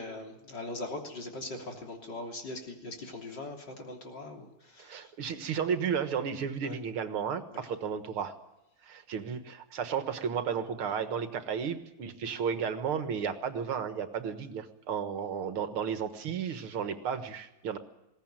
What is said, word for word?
euh, à Lanzarote. Je ne sais pas si à Fuerteventura aussi, est-ce qu'ils est-ce qu'ils font du vin à Fuerteventura ou... Si j'en ai vu, hein, j'en ai, j'ai vu des vignes également hein, à Fuerteventura. J'ai vu, ça change parce que moi, par exemple, au Caraïbes, dans les Caraïbes, il fait chaud également, mais il n'y a pas de vin, hein, il n'y a pas de vigne. En, dans, dans les Antilles, j'en ai pas vu. Il y en a